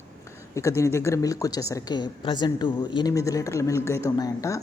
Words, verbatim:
ఇక దీని దగ్గర మిల్క్ వచ్చేసరికి ప్రజెంట్ ఎనిమిది లీటర్ల మిల్క్ అయితే ఉన్నాయంట.